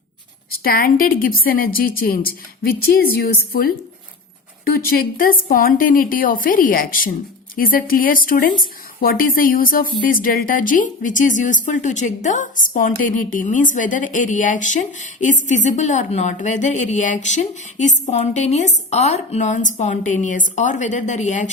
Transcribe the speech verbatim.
standard Gibbs energy change, which is useful to check the spontaneity of a reaction. Is that clear, students? What is the use of this delta G? Which is useful to check the spontaneity, means whether a reaction is feasible or not, whether a reaction is spontaneous or non-spontaneous, or whether the reaction